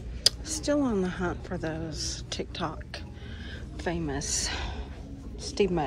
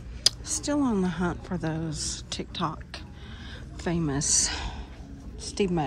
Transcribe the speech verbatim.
Still on the hunt for those TikTok famous Steve Madden.